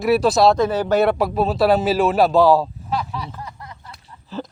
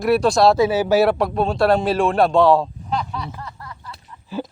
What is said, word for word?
Rito sa atin eh, mahirap pag pumunta ng Miluna ba?